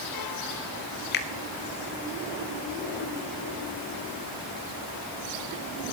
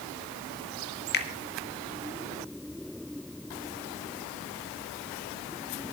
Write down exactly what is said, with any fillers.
(no speech)